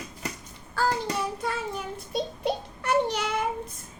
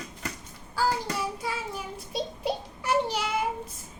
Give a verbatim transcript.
Onions, onions, big, big onions.